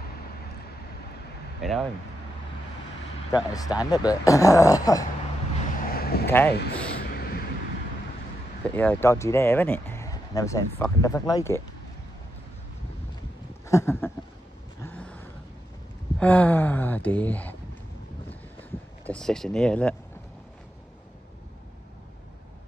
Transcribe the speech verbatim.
You know, don't understand it, but okay. But yeah, dodgy there, isn't it? Never seen fucking nothing like it. Ah, dear. Just sitting here, look.